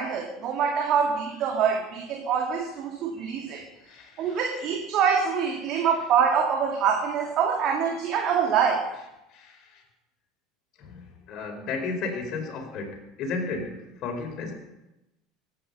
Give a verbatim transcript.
No matter how deep the hurt, we can always choose to release it. And with each choice, we reclaim a part of our happiness, our energy, and our life. Uh, that is the essence of it, isn't it? Forgiveness.